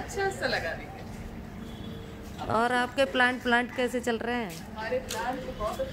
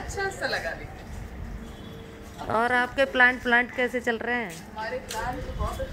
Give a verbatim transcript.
अच्छा सा लगा देंगे। और आपके प्लांट प्लांट कैसे चल रहे हैं? हमारे प्लांट तो बहुत